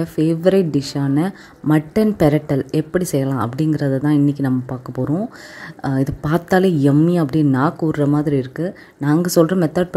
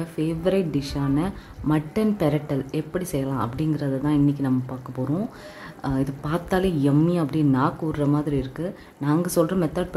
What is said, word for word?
Favourite டிஷ்ஷான mutton பெரட்டல் எப்படி செய்யலாம் அப்படிங்கிறத தான் இன்றைக்கி நம்ம பார்க்க போகிறோம். இது பார்த்தாலே எம்மி அப்படி நாக்கு விடுற மாதிரி இருக்குது. நாங்கள் சொல்கிற மெத்தட்